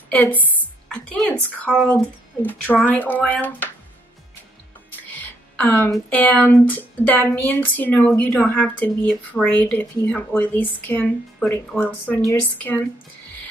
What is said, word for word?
It's, I think it's called like dry oil. Um, and that means, you know, you don't have to be afraid if you have oily skin, putting oils on your skin.